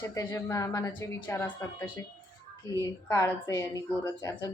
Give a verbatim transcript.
ते त्याचे मनाचे विचार असतात तसे की काळच आहे आणि गोरच आहे.